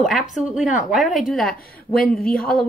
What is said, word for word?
absolutely not. Why would I do that when the Halloween